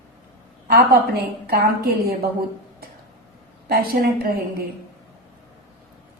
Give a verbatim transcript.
आप अपने काम के लिए बहुत पैशनेट रहेंगे।